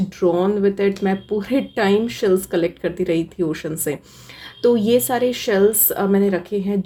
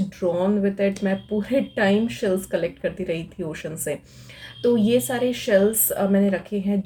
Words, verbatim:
Drawn with it. मैं पूरे time shells collect करती रही थी ओशन से। तो ये सारे शेल्स मैंने रखे हैं